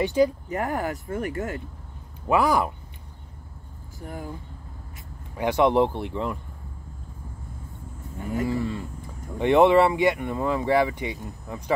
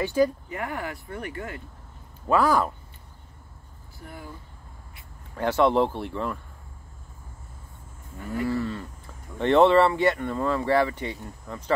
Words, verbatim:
Tasted? Yeah, it's really good. Wow. So. Yeah, it's all locally grown. I like mm. The older I'm getting, the more I'm gravitating. I'm starting.